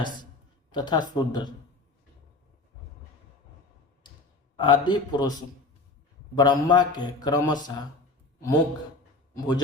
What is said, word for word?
तथा शूद्र आदि पुरुष ब्रह्मा के क्रमशः मुख, भुजंग